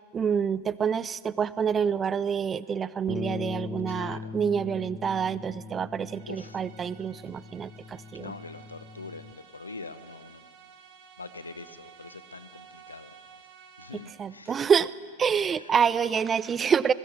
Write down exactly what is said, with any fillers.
mm, te pones te puedes poner en lugar de de la familia de alguna niña violentada, entonces te va a parecer que le falta incluso, imagínate, castigo. No, que los torturen de por vida, ¿cómo va a querer eso? Por eso es tan complicado. Exacto. Ay, oye, Nachi, siempre